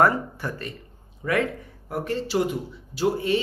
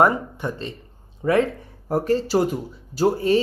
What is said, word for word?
થતે, right. Okay. ચોથું, જો એ